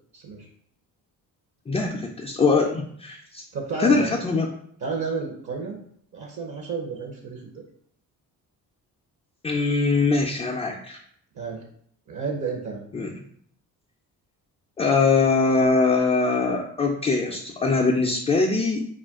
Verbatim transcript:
لا بجد هو طب تعالى ابتدى خدهم. تعالى نعمل قائمة بأحسن عشرة مدافعين في تاريخ الدوري. ماشي أنا معاك. تعالى ابدأ أنت. آه... أوكي يا اسطى، أنا بالنسبة لي